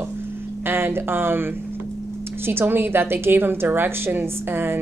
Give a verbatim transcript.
And um, she told me that they gave him directions and